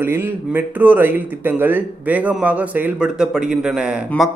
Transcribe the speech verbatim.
Metro rail திட்டங்கள் வேகமாக செயல்படுத்தப்படுகின்றன.